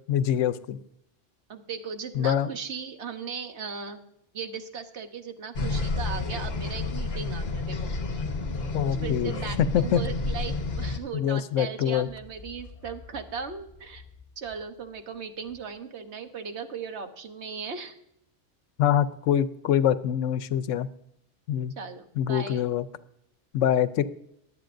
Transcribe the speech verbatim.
में जिया उसको। अब देखो, जितना बड़ा। खुशी हमने आ, ये डिस्कस करके जितना खुशी का आ गया, अब मेरा एक मीटिंग आ गया, देखो। फिर ओके। से बैक टू वर्क लाइफ। वो yes, back to nostalgia, work. Memories सब खत्म। चलो, तो मेरे को मीटिंग ज्वाइन करना ही पड़ेगा, कोई और ऑप्शन नहीं है। हाँ हाँ, कोई कोई बात नहीं, नो इश्यूज यार। चलो, go to bye. Your work. Bye.